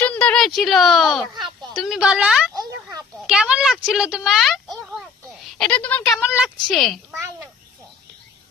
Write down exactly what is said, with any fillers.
সুন্দর হয়েছিল। তুমি বলো কেমন লাগছিল তোমার? এটা তোমার কেমন লাগছে?